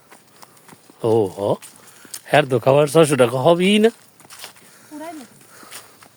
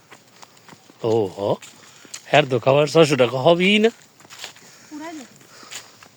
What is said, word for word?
ও হ হ্যাঁ তো খাবার ছশো টাকা হবেই না